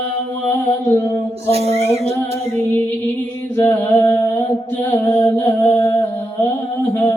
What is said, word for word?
والقمر إذا تلاها